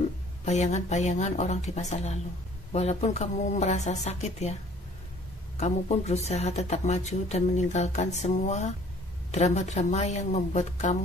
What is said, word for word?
bayangan-bayangan orang di masa lalu. Walaupun kamu merasa sakit ya, kamu pun berusaha tetap maju dan meninggalkan semua drama-drama yang membuat kamu